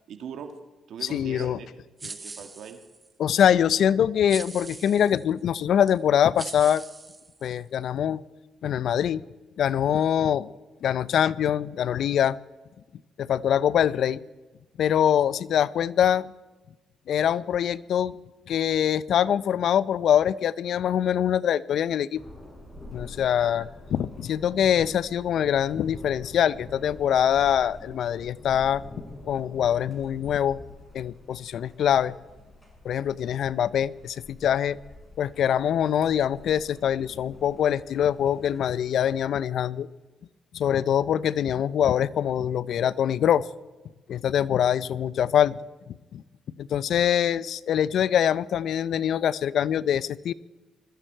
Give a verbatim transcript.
¿Y tú, bro? ¿Tú qué Sí, consideras bro. que, que, que faltó ahí? O sea, yo siento que, porque es que mira que tú, nosotros la temporada pasada, pues ganamos, bueno, el Madrid ganó, ganó Champions, ganó Liga, le faltó la Copa del Rey, pero si te das cuenta, era un proyecto que estaba conformado por jugadores que ya tenían más o menos una trayectoria en el equipo. O sea, siento que ese ha sido como el gran diferencial, que esta temporada el Madrid está con jugadores muy nuevos en posiciones clave. Por ejemplo, tienes a Mbappé, ese fichaje, pues queramos o no, digamos que desestabilizó un poco el estilo de juego que el Madrid ya venía manejando, sobre todo porque teníamos jugadores como lo que era Toni Kroos, que esta temporada hizo mucha falta. Entonces, el hecho de que hayamos también tenido que hacer cambios de ese estilo